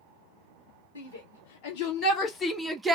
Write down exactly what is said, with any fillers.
Leaving, and you'll never see me again!